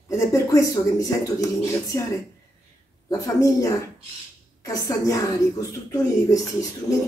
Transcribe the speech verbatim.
Ed è per questo che mi sento di ringraziare la famiglia Castagnari, costruttori di questi strumenti